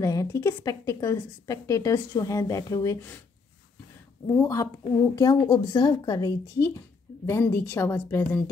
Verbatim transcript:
रहे हैं, ठीक है। स्पेक्टिकल्स स्पेक्टेटर्स जो हैं बैठे हुए, वो आप वो क्या वो ऑब्जर्व कर रही थी व्हेन दीक्षा वाज प्रेजेंट।